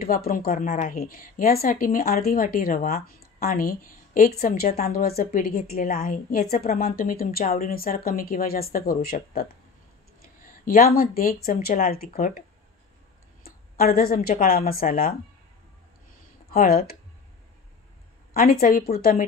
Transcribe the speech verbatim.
वापरून करणार आहे। यासाठी मी अर्धी वाटी रवा आणि एक चमचा तांदूळाचं पीठ घेतलेलं आहे। याचं प्रमाण तुम्ही तुमच्या आवडीनुसार कमी किंवा जास्त करू शकतात। यामध्ये एक चमचा लाल तिखट, अर्धा चमचा काळा मसाला, हळद आणि चवीपुरता मीठ